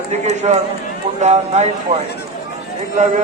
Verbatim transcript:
Application Punda nine points.